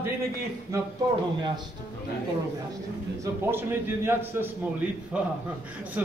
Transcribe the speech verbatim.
Weniger натуралмясто. So почваме деняться с молитва, с